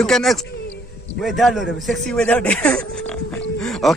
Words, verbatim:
You can ex- without sexy without. Okay.